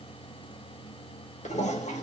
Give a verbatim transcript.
(no speech)